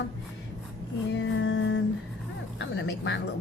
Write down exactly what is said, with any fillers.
And I'm gonna make mine a little